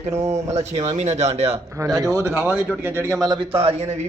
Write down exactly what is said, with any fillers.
ਨੂੰ ਮਤਲਬ ਛੇਵਾਂ ਮਹੀਨਾ ਜਾਣ ਡਿਆ ਅੱਜ ਉਹ ਦਿਖਾਵਾਂਗੇ ਝੋਟੀਆਂ ਜਿਹੜੀਆਂ ਮਤਲਬ ਵੀ ਤਾਜ਼ੀਆਂ ਨੇ ਵੀਹ